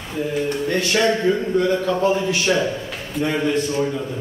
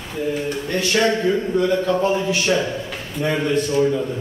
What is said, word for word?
e, beşer gün böyle kapalı gişe neredeyse oynadı.